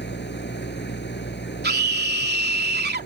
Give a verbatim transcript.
(no speech)